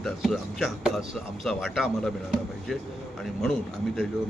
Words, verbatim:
त्याचं आमच्या हक्काचा आमचा वाटा आम्हाला मिळाला पाहिजे आणि म्हणून आम्ही त्याच्यावर